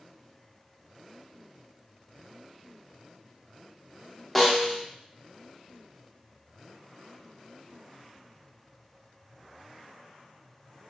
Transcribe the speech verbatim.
(no speech)